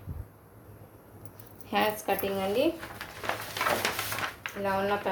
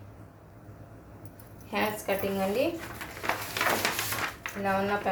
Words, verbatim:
Hash cutting అండి. ఇలా ఉన్న